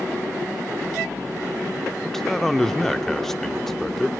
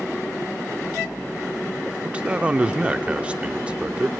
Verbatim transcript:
What's that on his neck? As the inspector